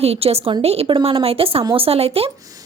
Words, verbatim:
Heat చేసుకోండి. ఇప్పుడు మనమైతే సమోసాలు అయితే